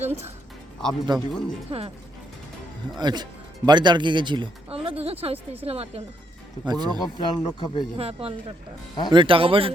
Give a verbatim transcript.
আপনি প্রতিবন্ধী? হ্যাঁ। আচ্ছা, বাড়িতে আর কে কে ছিল? আমরা দুজন স্বামী স্ত্রী ছিলাম, আর কেউ না। কোনো রকম প্রাণ রক্ষা পেয়েছেন? হ্যাঁ, প্রাণ রক্ষা। হ্যাঁ, টাকা পয়সা